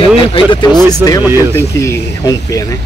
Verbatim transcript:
Ainda tem um sistema que ele tem que romper, né?